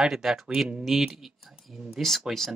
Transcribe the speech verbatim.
that we need in this question.